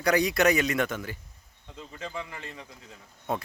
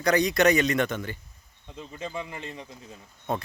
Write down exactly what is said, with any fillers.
ಈ ಕರ ಎಲ್ಲಿಂದ ತಂದ್ರಿ? ಅದು ಗುಡ್ಡೆಬಾರನಹಳ್ಳಿಯಿಂದ ತಂದಿದ್ದೇನೆ. ಓಕೆ.